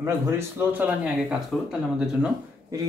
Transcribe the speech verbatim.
আমরা ঘড়ির স্লো চলা নিয়ে আগে কাজ করব, তাহলে আমাদের জন্য